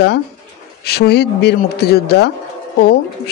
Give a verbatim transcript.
শহীদ বীর মুক্তিযোদ্ধা ও